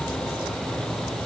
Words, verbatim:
(no speech)